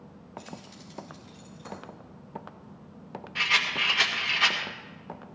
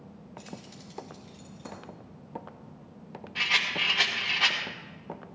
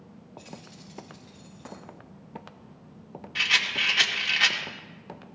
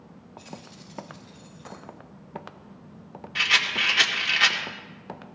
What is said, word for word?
(no speech)